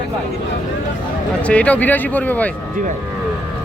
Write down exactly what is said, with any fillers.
আচ্ছা, এটাও বিরাশি পড়বে ভাই? জি ভাই।